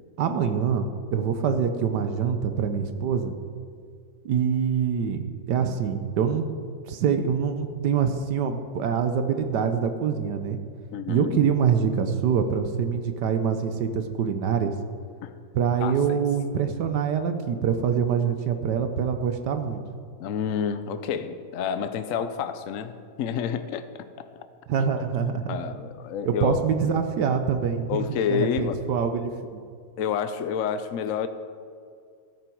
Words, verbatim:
Amanhã eu vou fazer aqui uma janta para minha esposa e é assim, eu não sei, eu não tenho assim, ó, as habilidades da cozinha, né? E eu Uhum. queria umas dicas suas para você me indicar aí umas receitas culinárias para eu Fáceis. impressionar ela aqui, para eu fazer uma jantinha para ela, para ela gostar muito. Hum, ok. Ah, mas tem que ser algo fácil, né? Ah, Eu posso me eu, desafiar também, ok. de repente, se for algo difícil. Eu acho, eu acho melhor.